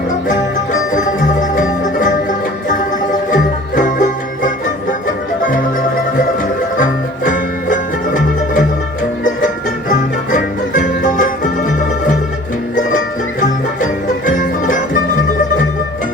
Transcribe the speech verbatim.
(no speech)